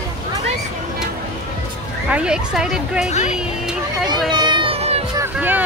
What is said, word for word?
Are you excited, Greggy? Hi, Gwen. Yeah.